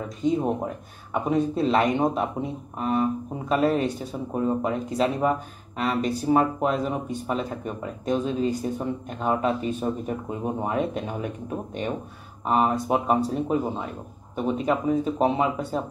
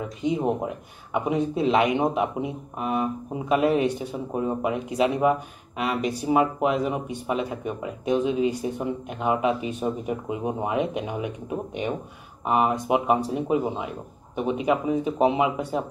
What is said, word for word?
V হ'ব পাৰে আপুনি যদি লাইনত আপুনি সোনকালে ৰেজিষ্ট্ৰেচন কৰিব পাৰে কি জানিবা বেছি মাৰ্ক পোৱা এজনৰ পিছফালে থাকিব পাৰে তেও যদি ৰেজিষ্ট্ৰেচন এঘাৰটা ত্ৰিশ ৰ ভিতৰত কৰিব নোৱাৰে তেনেহলে কিন্তু তেও স্পট কাউন্সেলিং কৰিব নোৱাৰিব তো গতিকে আপুনি যদি কম মাৰ্ক পাইছে